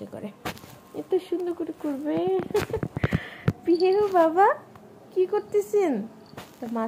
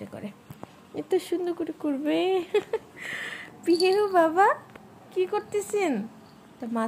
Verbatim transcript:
করে এত সুন্দর করে করবে। প্রিয় বাবা কি করতেছেন?